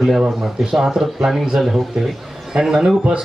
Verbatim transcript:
ಯಾವಾಗ ಮಾಡ್ತೀವಿ. ಸೊ ಆ ಥರದ ಪ್ಲಾನಿಂಗ್ಸಲ್ಲಿ ಹೋಗ್ತೀವಿ. ಆ್ಯಂಡ್ ನನಗೂ ಫಸ್ಟ್